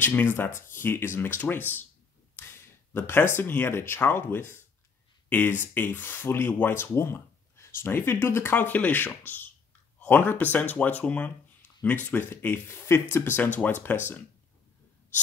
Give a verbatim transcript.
which means that he is mixed race. The person he had a child with is a fully white woman. So now if you do the calculations, one hundred percent white woman mixed with a fifty percent white person,